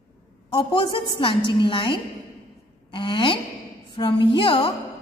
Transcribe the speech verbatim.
opposite slanting line, and from here